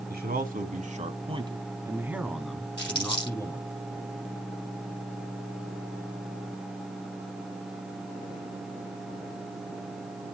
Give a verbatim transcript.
They should also be sharp-pointed, and the hair on them should not be long.